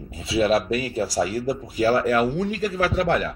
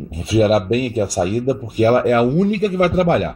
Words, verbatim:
Vou refrigerar bem aqui a saída, porque ela é a única que vai trabalhar.